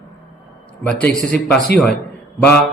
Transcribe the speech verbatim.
বাচ্চা এক্সেসিভ কাশি হয় বা